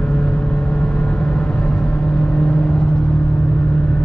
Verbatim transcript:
(no speech)